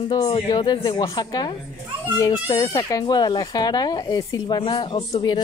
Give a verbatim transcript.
Yo desde Oaxaca y ustedes acá en Guadalajara, eh, Silvana obtuvieron